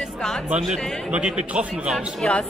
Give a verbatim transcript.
Das darzustellen. Man geht betroffen raus. Ja,